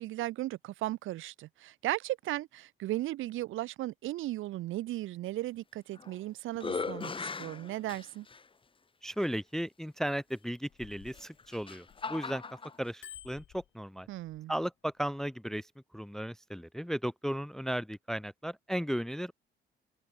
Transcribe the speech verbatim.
bilgiler görünce kafam karıştı. Gerçekten güvenilir bilgiye ulaşmanın en iyi yolu nedir? Nelere dikkat etmeliyim? Sana da sormak istiyorum. Ne dersin? Şöyle ki internette bilgi kirliliği sıkça oluyor. Bu yüzden kafa karışıklığın çok normal. Hımm. Sağlık Bakanlığı gibi resmi kurumların siteleri ve doktorun önerdiği kaynaklar en güvenilir